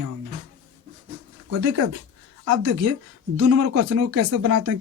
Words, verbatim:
में को दिक्कत। अब देखिए दो नंबर क्वेश्चन को कैसे बनाते हैं।